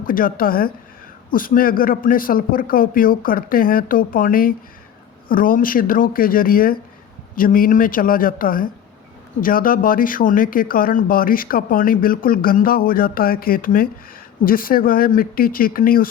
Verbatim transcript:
सूख जाता है, उसमें अगर अपने सल्फ़र का उपयोग करते हैं तो पानी रोम छिद्रों के ज़रिए ज़मीन में चला जाता है। ज़्यादा बारिश होने के कारण बारिश का पानी बिल्कुल गंदा हो जाता है खेत में, जिससे वह मिट्टी चिकनी उस